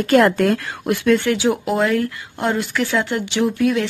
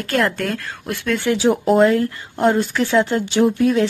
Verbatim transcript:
के आते हैं उसमें से जो ऑयल और उसके साथ साथ जो भी वेस्ट